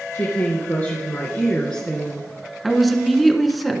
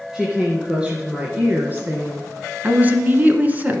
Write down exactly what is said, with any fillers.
She came closer to my ear, saying, "I was immediately sent